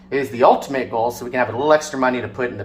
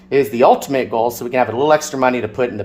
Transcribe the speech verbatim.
is the ultimate goal, so we can have a little extra money to put in the